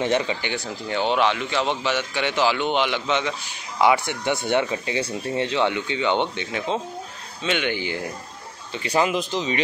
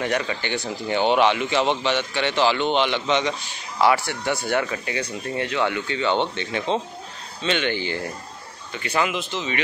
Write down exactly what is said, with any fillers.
हज़ार कट्टे के समथिंग है। और आलू की आवक बात करें तो आलू लगभग आठ से दस हज़ार कट्टे के समथिंग है जो आलू की भी आवक देखने को मिल रही है। तो किसान दोस्तों वीडियो